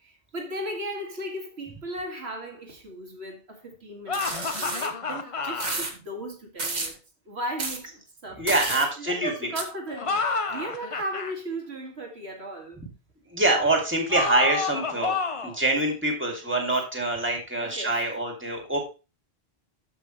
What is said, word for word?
But then again, it's like if people are having issues with a fifteen minute lesson, like then just skip those to ten minutes. Why make stuff? Yeah, Let us absolutely. cut for thirty. We are not having issues doing thirty at all. Yeah, or simply hire some uh, genuine people who are not uh, like uh, Okay. shy or they